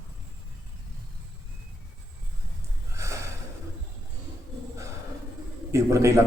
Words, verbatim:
Ibu pergi